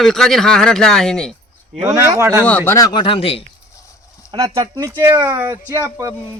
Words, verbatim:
વિકાજીને હાહરત લાયા છે ને બના કોઠામથી બના કોઠામથી અને ચટણી ચે ચે